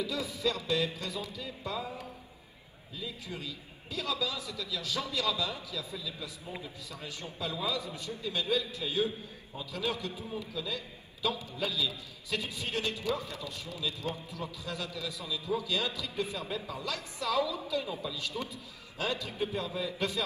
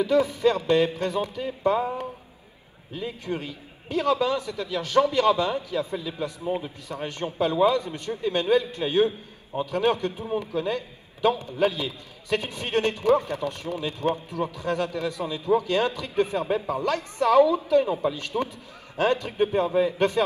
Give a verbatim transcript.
de Ferbey, présenté par l'écurie Birabin, c'est-à-dire Jean Birabin, qui a fait le déplacement depuis sa région paloise, et monsieur Emmanuel Clayeux, entraîneur que tout le monde connaît dans l'Allier. C'est une fille de Network, attention, Network, toujours très intéressant Network, et un trick de Ferbey par Lights Out, non pas Lichtut, un trick de Ferbey, de Ferbey